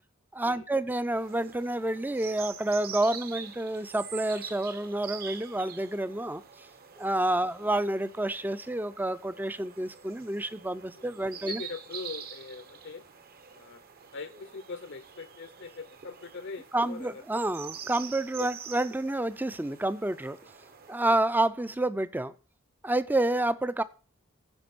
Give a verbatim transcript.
అంటే నేను వెంటనే వెళ్ళి అక్కడ గవర్నమెంట్ సప్లయర్స్ ఎవరున్నారో వెళ్ళి వాళ్ళ దగ్గరేమో ఆహ్, వాళ్ళని రిక్వెస్ట్ చేసి ఒక కొటేషన్ తీసుకొని మినిస్ట్రీకి పంపిస్తే అయితే వెంటనే మీరప్పుడు ఏ అంటే ఆహ్, టైప్ మెషిన్ కోసం ఎక్స్‌పెక్ట్ చేస్తే పెద్ద కంప్యూటరే కంప్యూ ఇస్తామన్నారా? ఆ! కంప్యూటర్ వె వెంటనే వచ్చేసింది కంప్యూటరు. ఆహ్, ఆఫీస్‌లో పెట్టాం. అయితే అప్పటికి